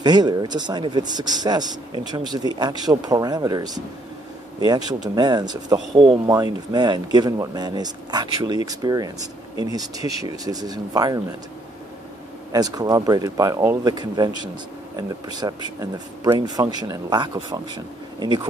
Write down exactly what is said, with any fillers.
failure, it's a sign of its success in terms of the actual parameters, the actual demands of the whole mind of man, given what man has actually experienced in his tissues, his, his environment, as corroborated by all of the conventions and the perception and the brain function and lack of function in